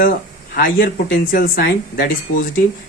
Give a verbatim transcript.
higher potential sign, that is positive,